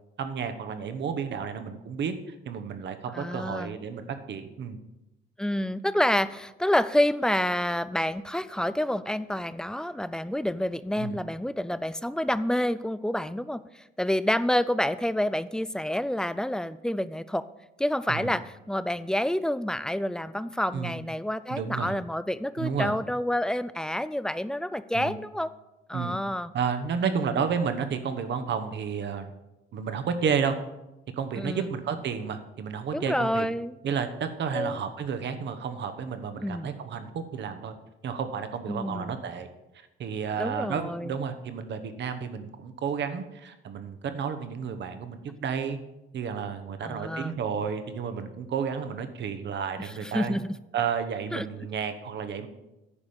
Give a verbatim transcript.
Âm nhạc hoặc là nhảy múa biên đạo này nọ mình cũng biết, nhưng mà mình lại không có cơ À. hội để mình phát triển. Ừm. Ừm, tức là tức là khi mà bạn thoát khỏi cái vùng an toàn đó và bạn quyết định về Việt Nam là Ừm. bạn quyết định là bạn sống với đam mê của của bạn, đúng hông? Tại vì đam mê của bạn theo b bạn chia sẻ là đó là thiên về nghệ thuật, chứ không phải là Ừm. ngồi bàn giấy thương mại rồi làm văn phòng ngày Ừm, này qua tháng đúng nọ, rồi, rồi mọi việc nó cứ đúng rồi. trôi trôi qua êm ả như vậy nó rất là chán, Ừm. đúng hông? Ừm, Ờ. ờ, nói nói chung là đối với mình á thì công việc văn phòng thì, ờ, mình mình hổng có chê đâu, thì công việc nó giúp Ừm. mình có tiền mà, thì mình hổng có Đúng chê công việc. rồi. Ý là nó có thể là Ừ. hợp với người khác nhưng mà không hợp với mình mà mình cảm Ừm. thấy không hạnh phúc khi làm thôi, nhưng mà không phải là công việc văn phòng là nó Ừm. tệ. Thì, Đúng ờ, đối rồi. đúng rồi, thì mình về Việt Nam thì mình cũng cố gắng là mình kết nối với những người bạn của mình trước đây, tuy rằng là người ta đã nổi tiếng À. rồi, thì nhưng mà mình cũng cố gắng là mình nói chuyện lại để người ta, ờ, dạy mình nhạc hoặc là dạy